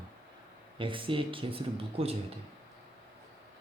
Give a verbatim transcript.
x의 개수를 묶어줘야 돼.